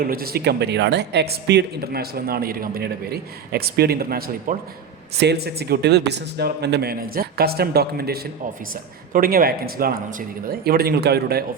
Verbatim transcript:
Logistic കമ്പനികളാണ്. എക്സ്പീഡ് international എന്നാണ് ഈ ഒരു കമ്പനിയുടെ പേര്. എക്സ്പീഡ് ഇൻ്റർനാഷണൽ ഇപ്പോൾ sales executive, business development manager, custom documentation officer തുടങ്ങിയ വാക്കൻസികളാണ് അനൗൺസ് ചെയ്തിരിക്കുന്നത്. ഇവിടെ നിങ്ങൾക്ക് അവരുടെ